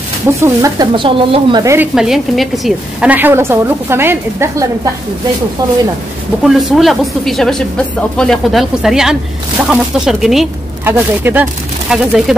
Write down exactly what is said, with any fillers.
بصوا المكتب ما شاء الله اللهم بارك مليان كميات كتير. انا هحاول اصور لكم كمان الدخله من تحت ازاي توصلوا هنا بكل سهوله. بصوا في شباشب بس اطفال ياخدها لكم سريعا، ده خمستاشر جنيه حاجه زي كده، حاجه زي كده